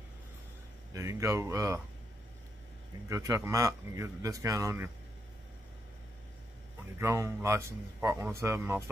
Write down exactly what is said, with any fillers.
then you can go uh, you can go check them out and get a discount on your on your drone license, Part one oh seven, all stuff.